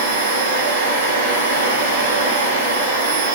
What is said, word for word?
(no speech)